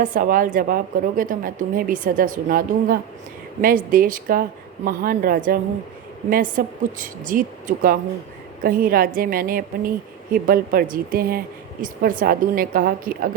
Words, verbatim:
सवाल जवाब करोगे तो मैं तुम्हें भी सज़ा सुना दूंगा। मैं इस देश का महान राजा हूँ, मैं सब कुछ जीत चुका हूँ। कहीं राज्य मैंने अपनी ही बल पर जीते हैं। इस पर साधु ने कहा कि अगर